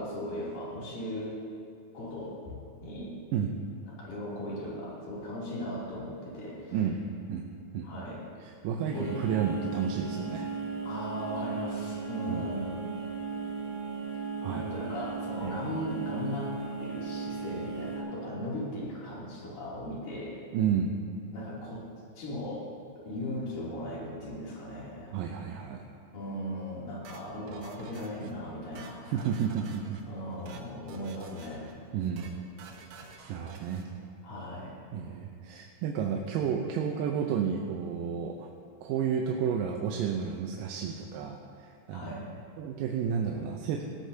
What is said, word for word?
すごくやっぱ教えることに、うん、なんか喜びというかすごく楽しいなと思ってて、うんうんうん、はい、若い子と触れ合うのって楽しいですよね。ああ、わかります。うん、はい。というかその頑張ってる姿勢みたいなとか伸びていく感じとかを見て、うん、なんかこっちも勇気をもらえるっていうんですかね。はいはいはい。うん、なんかもっと頑張っていかないとなみたいな思いますね。うん。なるほどね。はい。えー、なんか教教科ごとにこうこういうところが教えるのが難しいとか、はい、逆になんだろうな、生徒